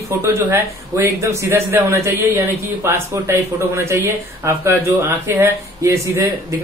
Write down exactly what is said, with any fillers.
Photo जो है वो एकदम सीधा सीधा होना चाहिए, यानी कि पासपोर्ट टाइप फोटो होना चाहिए। आपका जो आंखें है ये सीधे